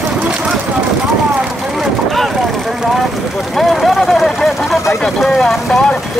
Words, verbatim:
Thank you.